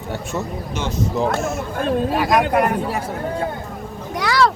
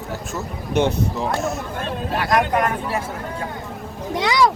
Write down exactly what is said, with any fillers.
একশো দশ দশ